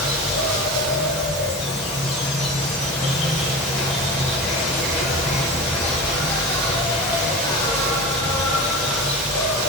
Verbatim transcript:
(no speech)